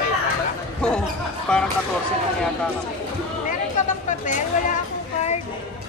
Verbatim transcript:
Parang fourteen lang yata. Meron ka bang papel? Wala akong card.